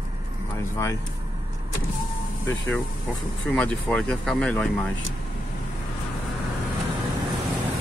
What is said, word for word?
Mas vai... Deixa eu... Vou filmar de fora que vai ficar melhor a imagem.